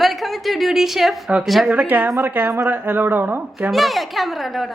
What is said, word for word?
Welcome to duty chef. Okay, ഇവിടെ camera camera allowed ആണോ? Camera camera allowed